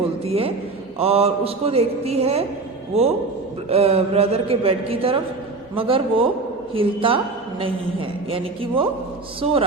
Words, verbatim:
बोलती है और उसको देखती है वो ब्रदर के बेड की तरफ, मगर वो हिलता नहीं है, यानी कि वो सो रहा